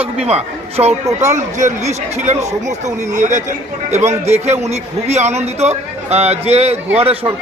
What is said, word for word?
বিমা সহ টোটাল যে লিস্ট ছিলেন সমস্ত উনি নিয়ে গেছেন এবং দেখে উনি খুবই আনন্দিত যে দুয়ারে সরকার